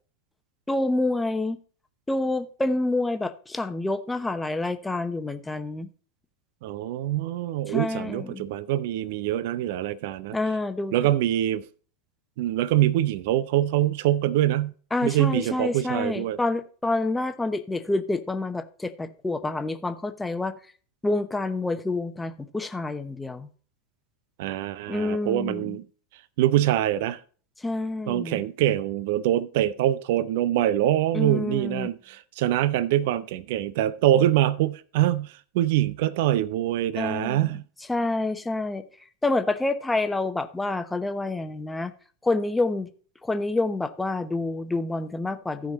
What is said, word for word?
ดูมวยดูเป็นมวยแบบสามยกอะค่ะหลายรายการอยู่เหมือนกันอ๋ออุ้ใช่ยสามยกปัจจุบันก็มีมีเยอะนะมีหลายรายการนะอ่าดูแล้วก็มีอืมแล้วก็มีผู้หญิงเขาเขาเขาชกกันด้วยนะอ่าไม่ใช่ใช่ใช่มีเฉพาะผู้ใช่ชายด้วยตอนตอนแรกตอนเด็กๆคือเด็กประมาณแบบเจ็ดแปดขวบอะค่ะมีความเข้าใจว่าวงการมวยคือวงการของผู้ชายอย่างเดียวอ่าอืเพราะว่ามันมลูกผู้ชายอะนะใชต้อง่แข็งแกร่งเดี๋ยวโดนเตะต้องทนนมไม่ร้องอืนู่นนี่นั่นมชนะกันด้วยความแข็งแกร่งแต่โตขึ้นมาปุ๊บอ้าวผู้หญิงก็ต่อยมวยอ่านะใช่ใช่แต่เหมือนประเทศไทยเราแบบว่าเขาเรียกว่าอย่างไรนะคนนิยมคนนิยมแบบว่าดูดูบอลกันมากกว่าดู